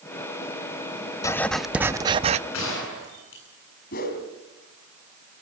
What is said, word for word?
(no speech)